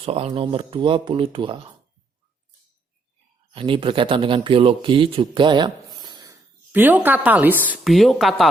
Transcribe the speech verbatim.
Soal nomor dua puluh dua. Ini berkaitan dengan biologi juga ya. Biokatalis, biokatalis